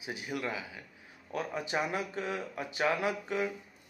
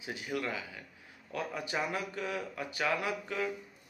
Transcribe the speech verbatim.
से झेल रहा है और अचानक अचानक